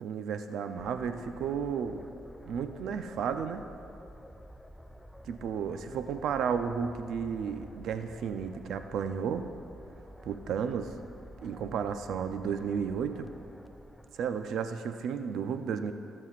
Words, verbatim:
o universo da Marvel, ele ficou muito nerfado, né? Tipo, se for comparar o Hulk de Guerra Infinita, que apanhou por Thanos, em comparação ao de dois mil e oito, sei lá, você já assistiu o filme do Hulk de dois mil e oito?